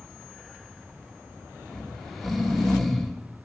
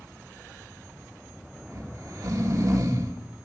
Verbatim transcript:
(no speech)